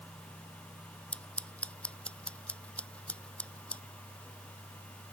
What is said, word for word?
(no speech)